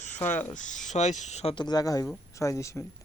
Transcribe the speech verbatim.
ছয় শতক জায়গা হইব ছয় ডিসমিল।